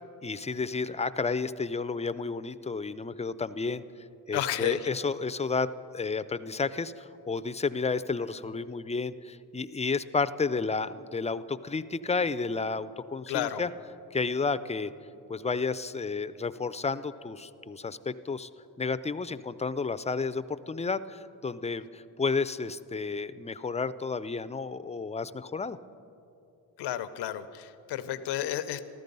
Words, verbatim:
Y sí decir: "Ah, caray, este yo lo veía muy bonito y no me quedó tan bien". Okey. Este, eso eso da, eh, aprendizajes, o dice: "Mira, este lo resolví muy bien". Y y es parte de la de la autocrítica y de la Claro. autoconciencia que ayuda a que, pues, vayas, eh, reforzando tus tus aspectos negativos y encontrando las áreas de oportunidad donde puedes, este, mejorar todavía, ¿no? O has mejorado. Claro, claro. Perfecto. E e es